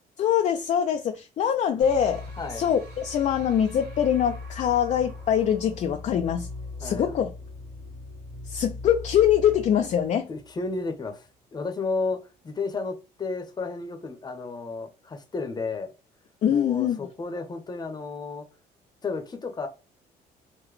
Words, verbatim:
そうです、そうです。なので、はい。そう、私もあの水っぺりの蚊がいっぱいいる時期わかります。すごく、はすっごい急に出てきますよね。い。急に出てきます。私も自転車乗ってそこら辺によく、あのー走ってるんで、うもうそんうん。こで本当にあのー例えば木とか